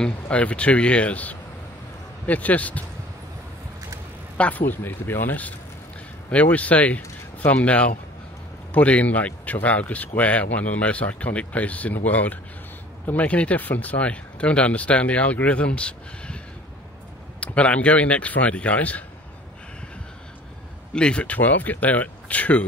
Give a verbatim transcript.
over two years. It just baffles me, to be honest. They always say thumbnail, put in like Trafalgar Square, one of the most iconic places in the world. Doesn't make any difference. I don't understand the algorithms. But I'm going next Friday, guys. Leave at twelve, get there at two.